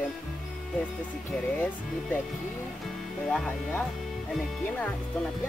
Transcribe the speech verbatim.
Este, si querés irte aquí, te das allá en la esquina, están las piedras.